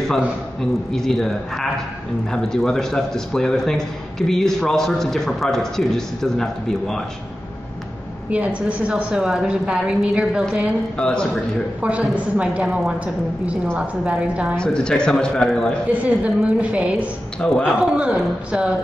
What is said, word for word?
fun and easy to hack and have it do other stuff, display other things. It could be used for all sorts of different projects too, just it doesn't have to be a watch. Yeah, so this is also, uh, there's a battery meter built in. Oh, that's super cute. Fortunately, this is my demo one, so I've been using lots of the batteries dying. So it detects how much battery life? This is the moon phase. Oh, wow. It's a full moon, so